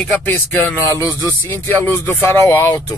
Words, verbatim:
Fica piscando a luz do cinto e a luz do farol alto.